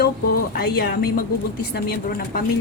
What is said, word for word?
Ito po ay uh, may magbubuntis na miyembro ng pamilya.